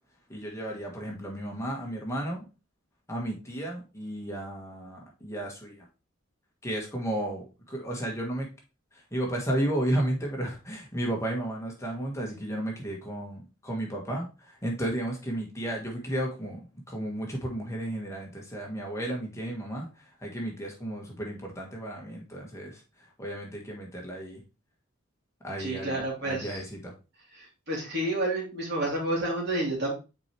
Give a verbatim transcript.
Y yo llevaría, por ejemplo, a mi mamá, a mi hermano, a mi tía y a, y a su hija. Que es como, o sea, yo no me... Mi papá está vivo, obviamente, pero mi papá y mi mamá no están juntos, así que yo no me crié con, con mi papá. Entonces, digamos que mi tía, yo fui criado como, como mucho por mujeres en general. Entonces, era mi abuela, mi tía y mi mamá. Hay que mi tía es como súper importante para mí, entonces, obviamente hay que meterla ahí, ahí Sí, al, claro, al pues, viajecito. pues sí, igual mi- mis papás tampoco están juntos y yo tampoco.